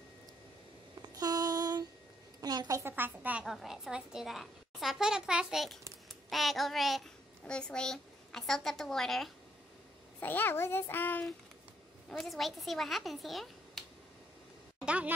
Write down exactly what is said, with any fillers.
Okay. And then place a plastic bag over it. So let's do that. So I put a plastic bag over it loosely. I soaked up the water. So yeah, we'll just um we'll just wait to see what happens here. I don't know